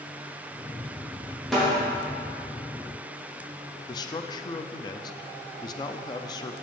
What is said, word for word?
The structure of the nest is not without a certain